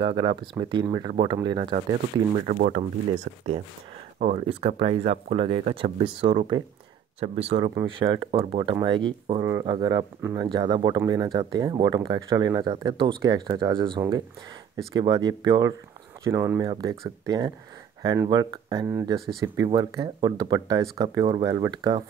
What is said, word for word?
अगर आप इसमें तीन मीटर बॉटम लेना चाहते हैं तो तीन मीटर बॉटम भी ले सकते हैं। और इसका प्राइस आपको लगेगा छब्बीस सौ रुपये छब्बीस सौ रुपये में शर्ट और बॉटम आएगी। और अगर आप ज़्यादा बॉटम लेना चाहते हैं, बॉटम का एक्स्ट्रा लेना चाहते हैं तो उसके एक्स्ट्रा चार्जेस होंगे। इसके बाद ये प्योर चिनॉन में आप देख सकते हैं हैंड वर्क एंड जैसे सिप्पी वर्क है और दुपट्टा इसका प्योर वेलवेट का